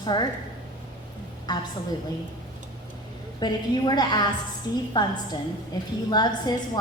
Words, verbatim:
Hurt? Absolutely. But if you were to ask Steve Funston if he loves his wife,